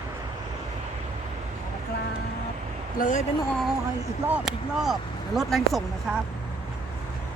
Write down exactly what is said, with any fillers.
นะครับเลยไปหน่อยอีกรอบอีกรอบรถแรงส่งนะครับ